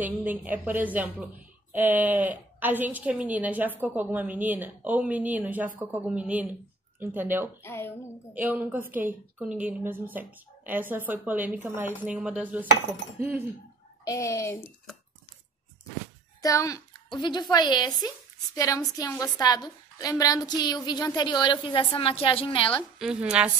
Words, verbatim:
entendem é, por exemplo, é, a gente que é menina já ficou com alguma menina? Ou o menino já ficou com algum menino? Entendeu? Ah, eu nunca. Eu nunca fiquei com ninguém do mesmo sexo. Essa foi polêmica, mas nenhuma das duas ficou. É... Então, o vídeo foi esse. Esperamos que tenham gostado. Lembrando que o vídeo anterior eu fiz essa maquiagem nela. Uhum, assim.